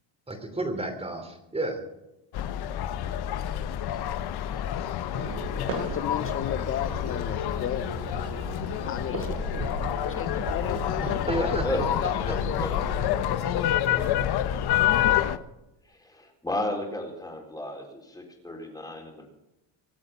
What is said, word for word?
Like the putter backed off. Yeah. Not to mention the batsman is there. I mean, my, look how the time flies. It's six thirty-nine.